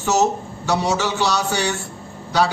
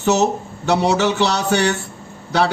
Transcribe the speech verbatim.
So the modal class is